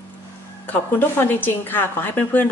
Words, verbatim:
ขอบคุณทุกคนจริงๆค่ะขอให้เพื่อนๆ